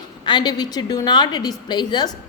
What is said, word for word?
and which do not displace the